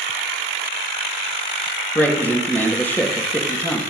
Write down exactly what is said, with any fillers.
Break is in command of a ship of fifty tons.